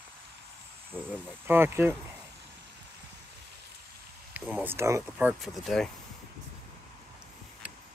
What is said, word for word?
Put it in my pocket. Almost done at the park for the day.